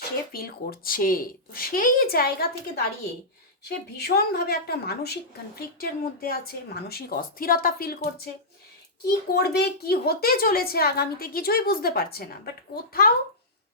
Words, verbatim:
সে feel করছে। তো সেই জায়গা থেকে দাঁড়িয়ে সে ভীষণভাবে একটা মানসিক কনফ্লিক্টের মধ্যে আছে, মানসিক অস্থিরতা ফিল করছে, কি করবে, কি হতে চলেছে আগামীতে কিছুই বুঝতে পারছে না। বাট কোথাও